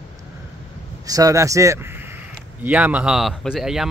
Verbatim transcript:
So that's it. Yamaha, was it a Yamaha?